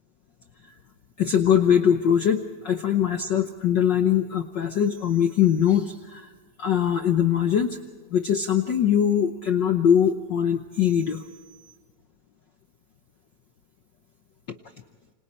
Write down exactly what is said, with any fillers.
It's a good way to approach it. I find myself underlining a passage or making notes uh, in the margins, which is something you cannot do on an e reader.